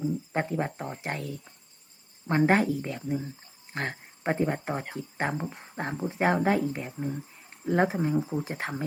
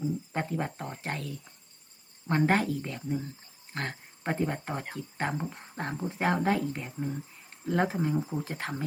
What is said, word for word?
ปฏิบัติต่อใจมันได้อีกแบบหนึ่งอ่าปฏิบัติต่อจิตตามตามพุทธเจ้าได้อีกแบบหนึ่งแล้วทำไมครูจะทำไม่